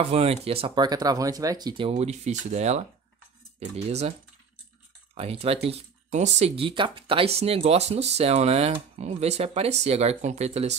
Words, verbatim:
travante. Essa porca travante vai aqui, tem o orifício dela. Beleza. A gente vai ter que conseguir captar esse negócio no céu, né? Vamos ver se vai aparecer agora que comprei o telescópio.